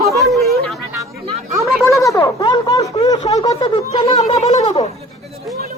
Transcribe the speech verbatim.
আমরা বলে দেবো কোন কোন স্কুল সই করতে দিচ্ছে না, আমরা বলে দেবো।